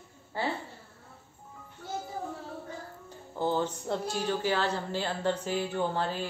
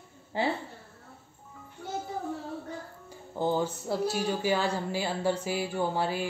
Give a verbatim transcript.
हैं? और सब चीज़ों के आज हमने अंदर से जो हमारे